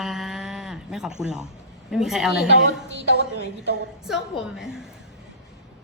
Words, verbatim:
อ่าไม่ขอบคุณหรอไม่มีใครเอาอะไรให้กีโต๊ดกีโต๊ดเลยกีโต๊ดส่งผมไหม